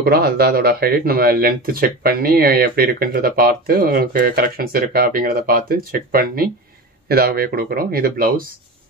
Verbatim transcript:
அப்புறம் அதுதான் அதோட ஹைலைட். நம்ம லென்த் செக் பண்ணி எப்படி இருக்குன்றத பார்த்து உங்களுக்கு கரெக்ஷன்ஸ் இருக்கா அப்படிங்கிறத பார்த்து செக் பண்ணி இதாகவே கொடுக்குறோம். இது பிளவுஸ்.